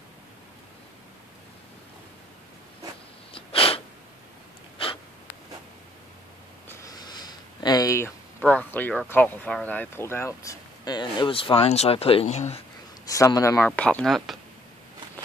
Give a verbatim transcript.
a broccoli or cauliflower that I pulled out, and it was fine, so I put it in here. Some of them are popping up.